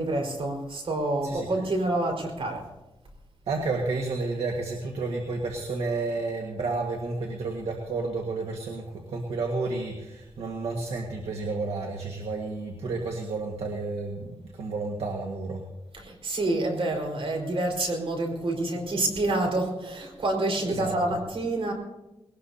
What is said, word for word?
Presto, sto, sì, sì. continuerò a cercare. Anche perché io sono dell'idea che se tu trovi poi persone brave, comunque ti trovi d'accordo con le persone con cui lavori, non, non senti il peso di lavorare, cioè ci fai pure quasi volontari, con volontà lavoro. Sì, è vero, è diverso il modo in cui ti senti ispirato quando esci di casa la mattina.